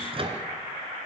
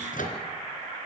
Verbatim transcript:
(no speech)